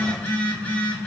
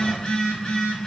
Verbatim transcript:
(no speech)